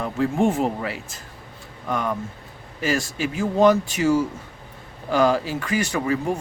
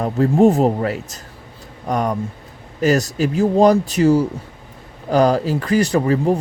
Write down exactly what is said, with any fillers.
uh, removal rate. Um, is if you want to uh, increase the removal